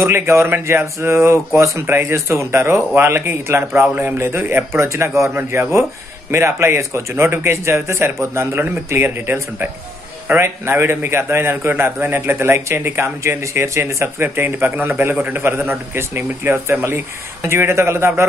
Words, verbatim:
Purely government jobs కోసం try చేస్తూ ఉంటారో వాళ్ళకి ఇట్లాంటి ప్రాబ్లం ఏం లేదు. ఎప్పుడు వచ్చినా గవర్నమెంట్ జాబ్ మీరు అప్లై చేసుకోవచ్చు. నోటిఫికేషన్ చదివితే సరిపోతుంది, అందులోనే మీకు క్లియర్ డీటెయిల్స్ ఉంటాయి. రైట్, నా వీడియో మీకు అర్థమైంది అనుకుంటున్నా. అర్థమైనట్లయితే లైక్ చేయండి, కామెంట్ చేయండి, షేర్ చేయండి, సబ్స్క్రైబ్ చేయండి, పక్కన ఉన్న బెల్ కొట్టండి. ఫర్దర్ నోటిఫికేషన్ ఇమిడియట్లీ వస్తాయి. మళ్ళీ మంచి వీడియోతో కలుద్దాం.